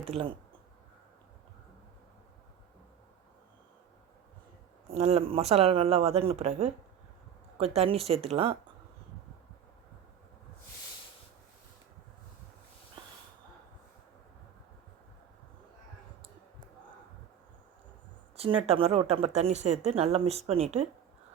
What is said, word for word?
எடுத்துக்கலாம். நல்ல மசாலா நல்லா வதங்கின பிறகு கொஞ்சம் தண்ணி சேர்த்துக்கலாம். சின்ன டம்ளர் ஒரு டம்ளர் தண்ணி சேர்த்து நல்லா மிக்ஸ் பண்ணிவிட்டு